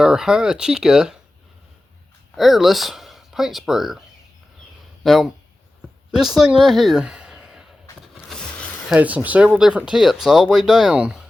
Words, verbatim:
our Hiachika airless paint sprayer. Now, this thing right here had some several different tips all the way down